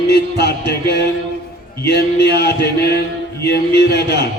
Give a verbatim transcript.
የሚታደገን የሚያድነን የሚረዳን